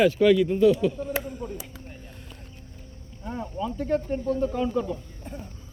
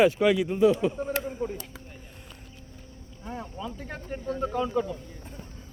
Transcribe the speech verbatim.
কয় কি তুলতো হ্যাঁ ওয়ান থেকে টেন পর্যন্ত কাউন্ট করবো